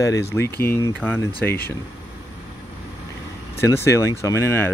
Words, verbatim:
That is leaking condensation. It's in the ceiling, so I'm in and out of it.